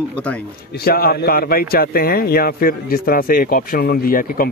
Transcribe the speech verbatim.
बताएंगे। क्या आप कार्रवाई चाहते हैं या फिर जिस तरह से एक ऑप्शन उन्होंने दिया कि